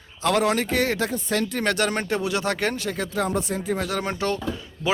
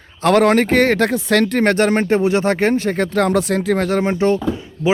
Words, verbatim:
আবার অনেকে এটাকে সেন্টি মেজারমেন্টে বুঝে থাকেন, সেক্ষেত্রে আমরা সেন্টি মেজারমেন্টও